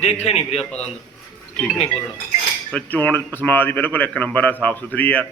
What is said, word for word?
ਦੇਖਿਆ ਨਹੀਂ ਵੀਰੇ ਆਪਾਂ ਦੰਦ ਠੀਕ ਨਹੀਂ ਬੋਲਣਾ। ਤਾਂ ਚੋਣ ਪਸਮਾ ਦੀ ਬਿਲਕੁਲ ਇੱਕ ਨੰਬਰ ਆ, ਸਾਫ ਸੁਥਰੀ ਆ।